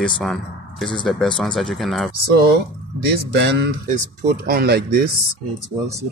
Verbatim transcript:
this one. This is the best ones that you can have. So this band is put on like this. It's well suited.